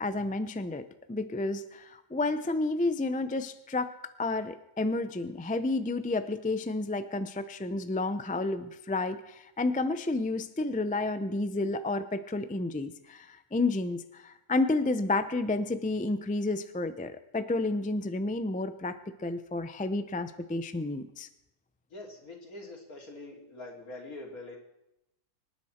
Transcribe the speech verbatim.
as I mentioned it, because while some E Vs, you know, just truck are emerging, heavy duty applications like constructions, long haul freight, and commercial use still rely on diesel or petrol engines. Engines until this battery density increases further. Petrol engines remain more practical for heavy transportation needs. Yes, which is especially like valuable